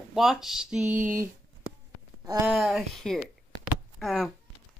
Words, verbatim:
watch the, uh, here, uh,